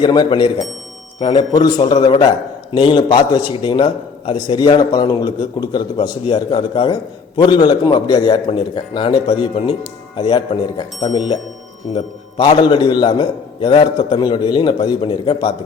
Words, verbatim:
இருக்கிற மாதிரி பண்ணியிருக்கேன். நானே பொருள் சொல்கிறத விட நீங்களும் பார்த்து வச்சுக்கிட்டிங்கன்னா அது சரியான பலன் உங்களுக்கு கொடுக்கறதுக்கு வசதியாக இருக்கும். அதுக்காக பொருள் விளக்கம் அப்படியே அதை ஆட் பண்ணியிருக்கேன். நானே பதிவு பண்ணி அதை ஆட் பண்ணியிருக்கேன் தமிழில். இந்த பாடல் வடிவு இல்லாமல் யதார்த்த தமிழ் வடிவிலையும் நான் பதிவு பண்ணியிருக்கேன். பார்த்து